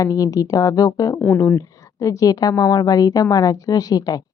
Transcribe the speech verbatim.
বানিয়ে দিতে হবে ওকে উনুন। তো যেটা মামার বাড়িতে বানাচ্ছিল সেটাই।